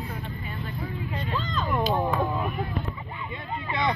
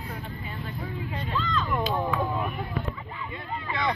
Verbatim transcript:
throwing up hands like, where are you guys at? Whoa!